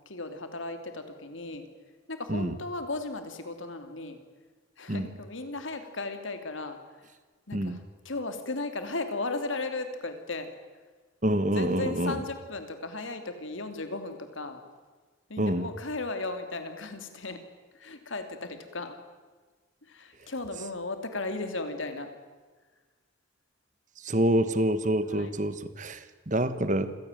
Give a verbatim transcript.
企業で働いてた時になんか本当はごじまで仕事なのに、うん、なんかみんな早く帰りたいからなんか、うん、今日は少ないから早く終わらせられるとか言って、うん、全然さんじゅっぷんとか早い時よんじゅうごふんとかみんなもう帰るわよみたいな感じで帰ってたりとか、今日の分は終わったからいいでしょみたいな。そうそうそうそうそうそう、はい、だから